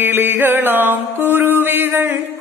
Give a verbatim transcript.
കിളികളാം കുരുവികൾ